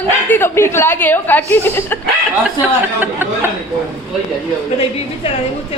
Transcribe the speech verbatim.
અંદરથી તો બીક લાગે હો કાકી.